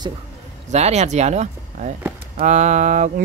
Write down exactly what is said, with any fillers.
Giá thì hạt rẻ nữa. Đấy. À,